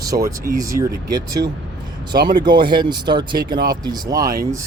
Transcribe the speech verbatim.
so it's easier to get to. So I'm going to go ahead and start taking off these lines.